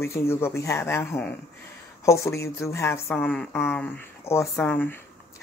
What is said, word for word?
weekend you'll be have at home. Hopefully you do have some um, awesome